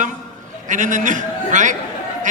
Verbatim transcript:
and in the new, right?